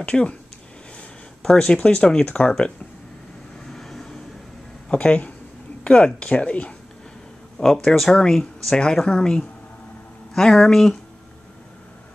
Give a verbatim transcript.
Two. Percy, please don't eat the carpet. Okay? Good kitty. Oh, there's Hermie. Say hi to Hermie. Hi, Hermie.